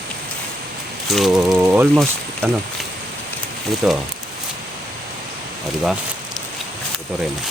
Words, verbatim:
So almost ano ito, o diba, ito rin